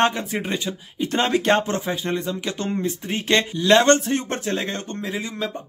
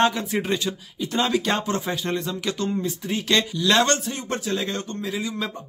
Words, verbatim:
consideration, इतना भी क्या प्रोफेशनलिज्म कि तुम मिस्त्री के लेवल से ही ऊपर चले गए हो, तुम मेरे लिए मैं